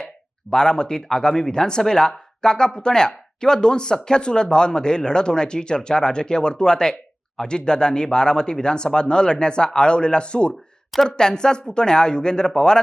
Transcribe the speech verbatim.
बारामतीत आगामी विधानसभेला काका पुतण्या किंवा दोन सख्या चुलत भावांमध्ये लढत होण्याची चर्चा राजकीय वर्तुळात आहे। अजितदादांनी बारामती विधानसभा न लढण्याचा आळवलेला सूर तर त्यांचाच पुतण्या युगेंद्र पवार